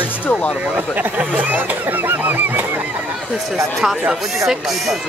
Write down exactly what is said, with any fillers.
It's still a lot of money, but this is top of six.